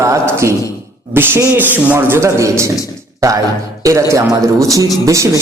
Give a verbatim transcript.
রাতকে বিশেষ মর্যাদা দিয়েছেন। তাই এ রাতে আমাদের উচিত বেশি বেশি